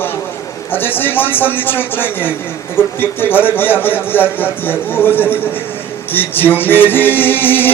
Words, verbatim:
जैसे ही मन सब नीचे उतरेंगे एगो टिक के घरे भी हमें इंतजार करती है वो हो जाएगी कि जो मेरी